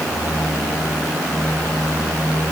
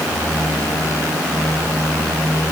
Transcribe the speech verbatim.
(no speech)